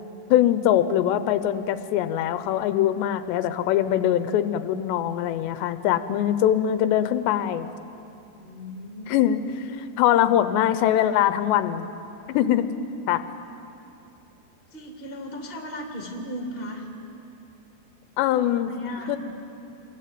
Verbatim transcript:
เพิ่งจบหรือว่าไปจนเกษียณแล้วเขาอายุมากแล้วแต่เขาก็ยังไปเดินขึ้นกับรุ่นน้องอะไรอย่างเงี้ยค่ะจากมือจูงมือก็เดินขึ้นไปทรหดมากใช้เวลาทั้งวันค่ะสี่กิโลต้องใช้เวลากี่ชั่วโมงคะเอ่มเนี่ยคือ